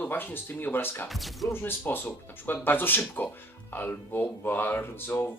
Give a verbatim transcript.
właśnie z tymi obrazkami w różny sposób, na przykład bardzo szybko albo bardzo